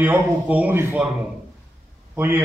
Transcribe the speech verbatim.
Omul cu uniformul. Păi